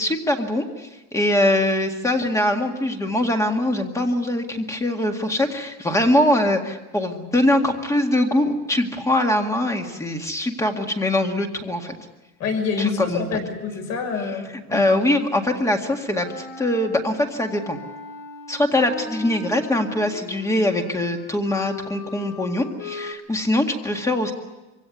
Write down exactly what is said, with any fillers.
super bon. Et euh, ça, généralement, en plus, je le mange à la main. J'aime pas manger avec une cuillère euh, fourchette. Vraiment, euh, pour donner encore plus de goût, tu le prends à la main et c'est super bon. Tu mélanges le tout, en fait. Ouais, il y a Tu une sauce en comme... fait, du coup, c'est ça euh, Euh, oui, en fait, la sauce, c'est la petite... euh, bah, en fait, ça dépend. Soit tu as la petite vinaigrette, là, un peu acidulée avec euh, tomate, concombre, oignon. Ou sinon, tu peux faire aussi